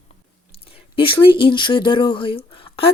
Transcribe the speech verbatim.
Пішли іншою дорогою, а